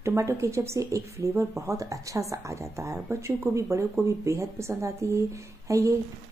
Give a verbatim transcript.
Tomato ketchup से एक flavour बहुत अच्छा सा आ जाता है। बच्चों को भी बड़ों को भी बेहद पसंद आती है ये